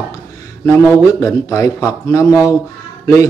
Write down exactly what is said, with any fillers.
Nam mô quyết định tuệ Phật. Nam mô ly